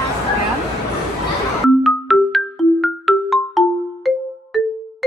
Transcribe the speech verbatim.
Ayan.